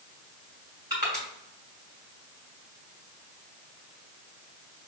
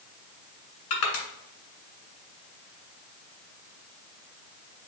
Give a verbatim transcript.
(no speech)